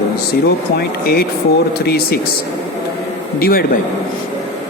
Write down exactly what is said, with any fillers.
zero point eight four three six divide by